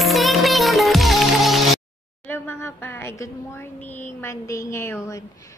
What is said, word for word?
Hello mga pa, good morning, Monday ngayon.